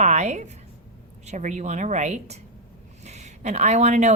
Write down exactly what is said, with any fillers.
five, whichever you want to write. And I want to know